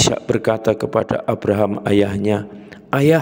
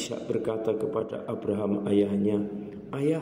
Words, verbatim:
Ishak berkata kepada Abraham ayahnya, "Ayah."